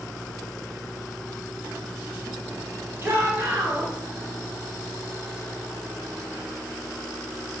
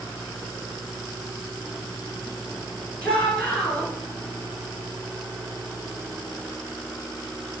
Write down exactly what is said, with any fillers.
(no speech)